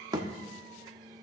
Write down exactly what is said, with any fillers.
(no speech)